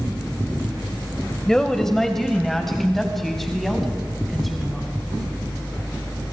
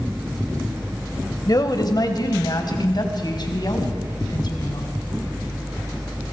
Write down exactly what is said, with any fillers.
No, it is my duty now to conduct you to the element.